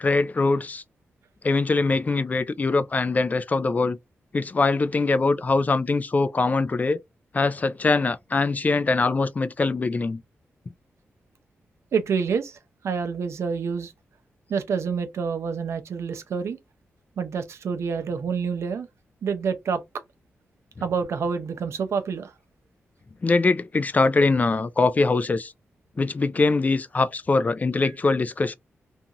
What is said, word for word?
trade routes, eventually making it way to Europe and then rest of the world. It's wild to think about how something so common today has such an uh, ancient and almost mythical beginning. It really is. I always uh, use just assume it uh, was a natural discovery, but that story had a whole new layer. Did they talk about how it became so popular? They did. It started in uh, coffee houses, which became these hubs for uh, intellectual discussion.